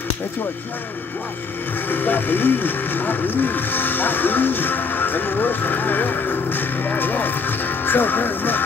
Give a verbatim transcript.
That's what it's telling you. Watch. I believe. I believe. I believe. And the words are high up. So very much.